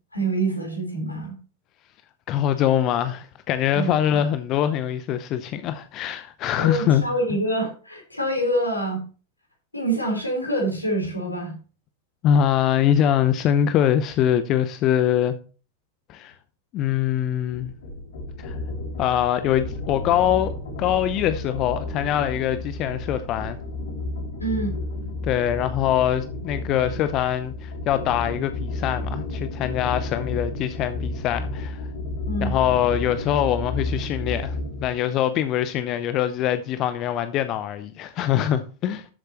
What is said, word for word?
很有意思的事情吗？高中嘛，感觉发生了很多很有意思的事情啊。就挑一个，挑一个印象深刻的事说吧。啊，印象深刻的是就是，嗯，啊，有一我高高一的时候参加了一个机器人社团。嗯对，然后那个社团要打一个比赛嘛，去参加省里的机器人比赛，然嗯后有时候我们会去训练，但有时候并不是训练，有时候就在机房里面玩电脑而已。